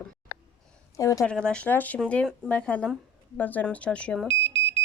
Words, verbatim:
Evet arkadaşlar, şimdi bakalım bazılarımız çalışıyor mu?